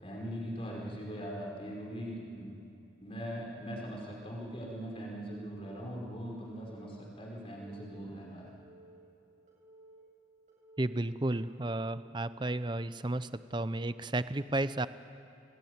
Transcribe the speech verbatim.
Family की तो हर किसी को याद आती है, क्योंकि मैं मैं समझ सकता हूँ, क्योंकि अभी मैं फैमिली से दूर रह रहा हूँ और वो बंदा समझ सकता है कि फैमिली से दूर रह रहा है। जी, बिल्कुल अ, आपका ये अ, ये समझ सकता हूँ मैं, एक सैक्रिफ़ाइस आप